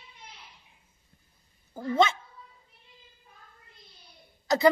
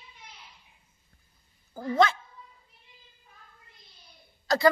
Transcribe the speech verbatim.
What?